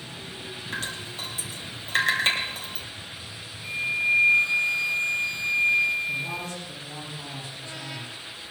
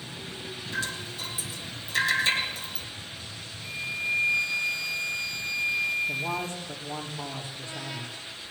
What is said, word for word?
There was but one cause for silence.